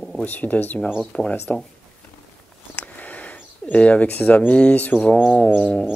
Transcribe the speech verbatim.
au sud-est du Maroc pour l'instant. Et avec ses amis, souvent, on